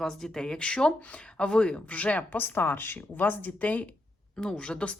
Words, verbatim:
у вас дітей. Якщо ви вже постарші, у вас дітей, ну, вже достатньо,